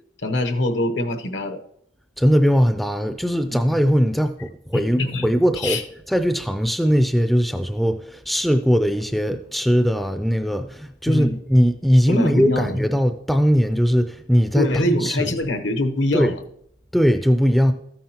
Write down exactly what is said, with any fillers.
长大之后都变化挺大的。真的变化很大。就是长大以后，你再回回回过头，再去尝试那些就是小时候试过的一些吃的啊，那个就是嗯，你已都蛮经没有不一样的。感觉到当年就是你在对，那种开当时，心的感觉就不一样对了。对，就不一样。